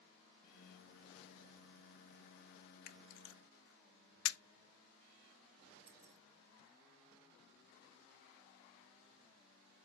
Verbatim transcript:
(no speech)